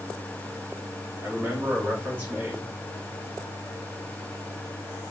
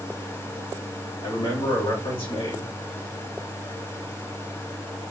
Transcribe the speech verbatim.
I remember a reference made.